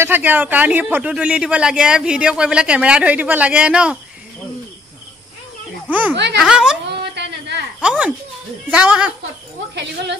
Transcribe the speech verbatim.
থাকে আৰু কাৰণ সি ফটো তুলি দিব লাগে ভিডিঅ' কৰিবলৈ কেমেৰা ধৰি দিব লাগে ন হুম আহা শুন অ শুন যাও আহা খেলিবলৈ